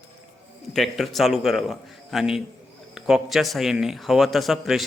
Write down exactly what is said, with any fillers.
tractor चालू करावा आणि कॉकच्या साहाय्याने हवा तसा प्रेशर